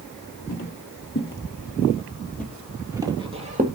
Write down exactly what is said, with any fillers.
(no speech)